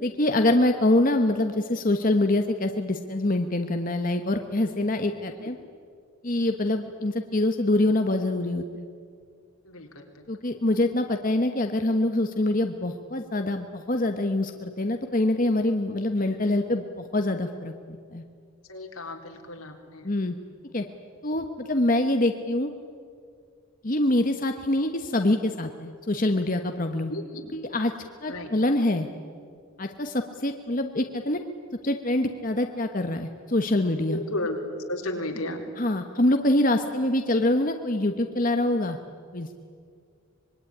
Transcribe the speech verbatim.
देखिए, अगर मैं कहूँ ना मतलब जैसे सोशल मीडिया से कैसे डिस्टेंस मेंटेन करना है लाइक और कैसे ना एक कहते हैं कि मतलब इन सब चीज़ों से दूरी होना बहुत ज़रूरी होता है। बिल्कुल, बिल्कुल। क्योंकि मुझे इतना पता है ना कि अगर हम लोग सोशल मीडिया बहुत ज़्यादा, बहुत ज़्यादा यूज़ करते हैं ना, तो कहीं न कहीं हमारी मतलब मेंटल हेल्थ पे बहुत ज़्यादा फ़र्क पड़ता है। सही कहा बिल्कुल आपने। हुँ, ठीक है? तो मतलब मैं ये देखती हूँ, ये मेरे साथ ही नहीं है कि सभी के साथ है सोशल मीडिया का प्रॉब्लम। हुँ, हुँ। क्योंकि आज का राइट, चलन है, आज का सबसे मतलब एक कहते हैं ना सबसे ट्रेंड ज़्यादा क्या कर रहा है? Social media. बिल्कुल, सोशल मीडिया। हाँ, हम लोग कहीं रास्ते में भी चल रहे होंगे ना, कोई यूट्यूब चला रहा होगा, कोई